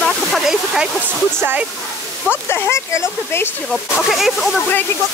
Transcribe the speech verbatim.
We gaan even kijken of ze goed zijn. Wat de heck, er loopt een beest hierop. Oké, okay, even onderbreking, want